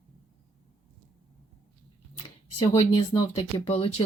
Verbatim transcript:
Сьогодні знов таки вийшло